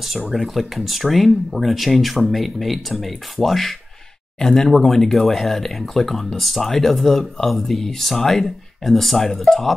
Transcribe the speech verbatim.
So we're going to click constrain. We're going to change from mate mate to mate flush. And then we're going to go ahead and click on the side of the, of the side and the side of the top.